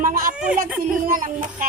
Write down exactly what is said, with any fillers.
Mga apo lang silingan ang mukha.